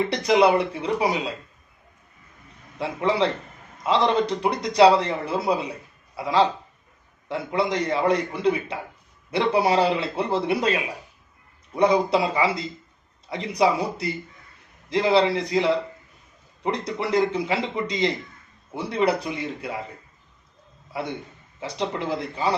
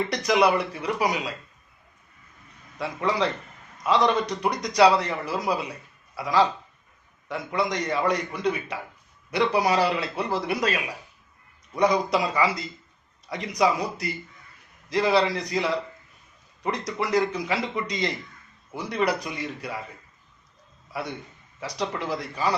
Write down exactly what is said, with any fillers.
விட்டு செல்ல அவளுக்கு விருப்பமில்லை. தன் குழந்தை ஆதரவற்று துடித்துச் சாவதை அவள் விரும்பவில்லை. அதனால் தன் குழந்தையை அவளை கொண்டு விட்டாள். விருப்பமானவர்களை கொல்வது விந்தையல்ல. உலக உத்தமர் காந்தி, அகிம்சா மூர்த்தி, ஜீவகாருண்ய சீலர் துடித்துக் கொண்டிருக்கும் கண்டுக்குட்டியை கொன்றுவிடச் சொல்லியிருக்கிறார்கள். அது கஷ்டப்படுவதை காண